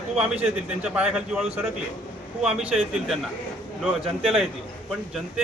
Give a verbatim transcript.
खूप आमिष येतील, त्यांच्या पायाखालची वाळू सरकली, खूप आमिष येतील त्यांना, लो जनतेला येतील, पण जनते